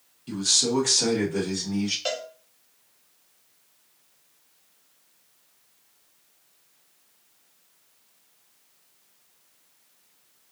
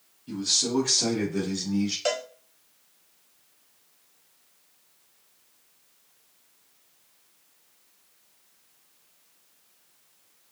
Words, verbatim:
He was so excited that his knees...